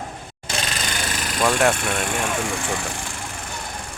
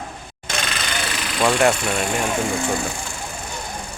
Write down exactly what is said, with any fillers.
మొలదేస్తున్నాడండి, ఎంత ఉందో చూద్దాం.